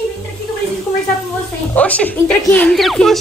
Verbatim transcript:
Entra aqui que eu preciso conversar com você. Oxi. Entra aqui, entra aqui. Oxi.